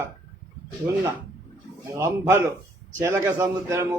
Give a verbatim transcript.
ఉన్న రంభలు చిలక సముద్రము